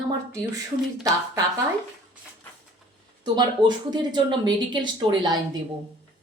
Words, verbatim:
আমার টিউশনির টাকায় তোমার ওষুধের জন্য মেডিকেল স্টোরে লাইন দেব।